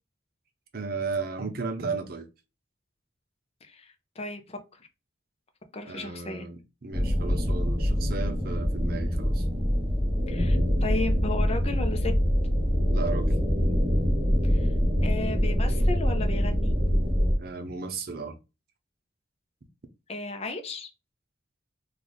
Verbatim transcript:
آه ممكن ابدا انا طيب. طيب فكر. فكر في شخصية. آه ماشي خلاص، هو الشخصيه في في دماغي خلاص. طيب هو راجل ولا ست؟ لا راجل. آه بيمثل ولا بيغني؟ آه ممثل اه. آه عايش؟